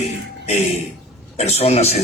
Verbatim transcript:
de personas